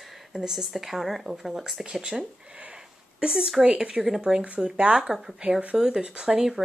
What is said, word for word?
And this is the counter, it overlooks the kitchen. This is great if you're going to bring food back or prepare food. There's plenty of room